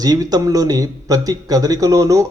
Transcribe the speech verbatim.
జీవితంలోని ప్రతి కదలికలోనూ